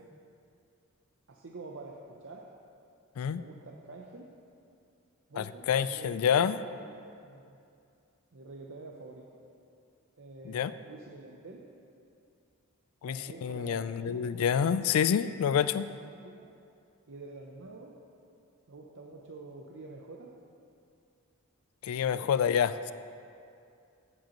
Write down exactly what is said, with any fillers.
Así como para escuchar. ¿Mm? Arcángel, ya. Mi reggaetonero favorito. Eh, ¿Ya? Wisin y Yandel, ya. Sí, sí, lo cacho. Y de los nuevos, me gusta mucho Cría M J. Que M J, ya.